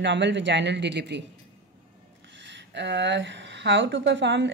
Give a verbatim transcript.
normal vaginal delivery. Uh, how to perform